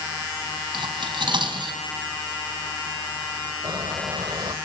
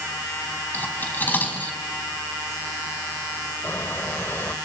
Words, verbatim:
(no speech)